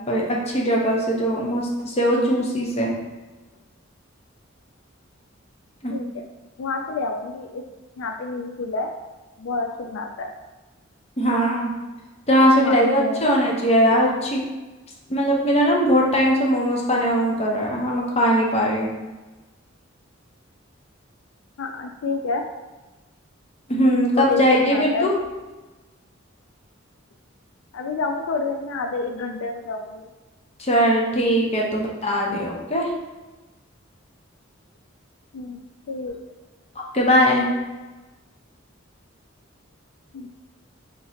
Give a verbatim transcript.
और अच्छी जगह से जो मस्त सेव जूसी से। ठीक है, वहाँ से ले आऊंगी। यहाँ पे न्यू खुला है, बहुत अच्छा बनाता है। हाँ, जहाँ से खाएगा अच्छे होने चाहिए यार, अच्छी। मतलब मेरा ना बहुत टाइम से मोमोज खाने मन कर रहा है, हम खा नहीं पा रहे। हाँ ठीक है। हम्म, तो कब देखते जाएगी हैं फिर तू? फिर। अभी जाऊंगी थोड़ी देर में, आधे एक घंटे में जाऊंगी। चल ठीक है, तो बता दियो। ओके। हम्म, ठीक। Okay bye.